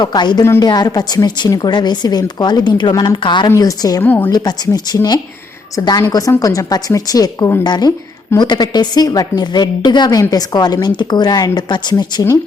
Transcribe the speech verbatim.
ఒక ఐదు నుండి ఆరు పచ్చిమిర్చిని కూడా వేసి వేపుకోవాలి. దీంట్లో మనం కారం యూజ్ చేయము, ఓన్లీ పచ్చిమిర్చినే. సో దానికోసం కొంచెం పచ్చిమిర్చి ఎక్కువ ఉండాలి. మూత పెట్టేసి వాటిని రెడ్గా వేంపేసుకోవాలి, మెంతి కూర అండ్ పచ్చిమిర్చిని.